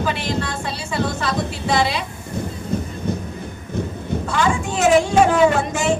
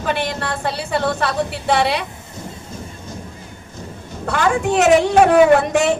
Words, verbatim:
ಅರ್ಪಣೆಯನ್ನ ಸಲ್ಲಿಸಲು ಸಾಗುತ್ತಿದ್ದಾರೆ. ಭಾರತೀಯರೆಲ್ಲರೂ ಒಂದೇ,